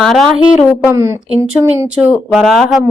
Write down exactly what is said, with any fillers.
వారాహి రూపం ఇంచుమించు వరాహ